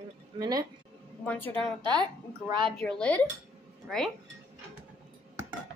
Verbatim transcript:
a minute. Once you're done with that, grab your lid, right?